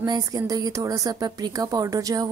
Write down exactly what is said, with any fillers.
मैं इसके अंदर ये थोड़ा सा पेपरिका पाउडर जो है